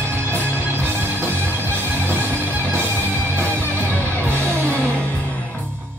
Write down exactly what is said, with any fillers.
(no speech)